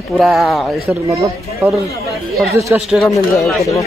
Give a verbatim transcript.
पूरा इधर मतलब हर हर चीज़ का स्टेशन मिल जाएगा।